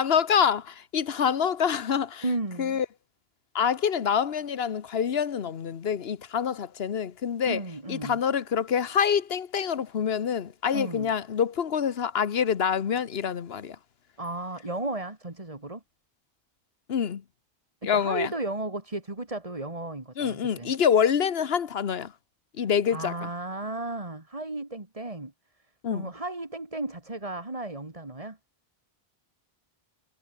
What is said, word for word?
단어가 이 단어가 음. 그 아기를 낳으면이라는 관련은 없는데 이 단어 자체는 근데 음, 이 음, 단어를 그렇게 하이 땡땡으로 보면은 아예 음. 그냥 높은 곳에서 아기를 낳으면이라는 말이야. 아, 영어야, 전체적으로? 응, 그러니까 영어야. 하이도 영어고 뒤에 두 글자도 영어인 응, 거잖아, 응. 그치? 이게 원래는 한 단어야. 이 네 글자가. 아, 하이 땡땡. 응. 그럼 하이 땡땡 자체가 하나의 영단어야?